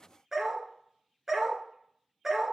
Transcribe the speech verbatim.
(no speech)